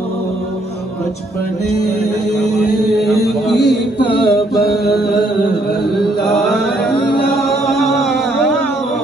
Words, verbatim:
बचपने की खबर अल्लाह